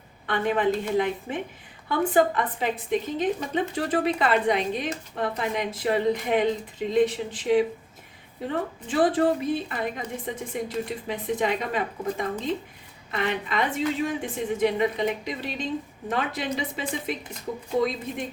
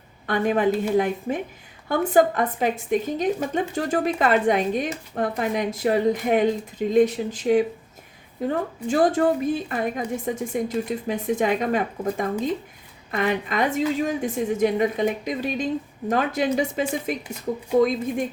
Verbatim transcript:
आने वाली है लाइफ में। हम सब एस्पेक्ट्स देखेंगे, मतलब जो जो भी कार्ड्स आएंगे, financial, health, relationship, you know जो जो भी आएगा, जैसा जैसे इंट्यूटिव मैसेज आएगा मैं आपको बताऊंगी। And as usual this is a general collective reading, not gender specific. इसको कोई भी देख